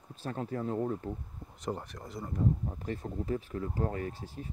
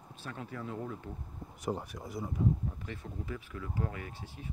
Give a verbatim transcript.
coûte cinquante et un euros le pot. Ça va, c'est raisonnable. Après, il faut grouper parce que le porc est excessif.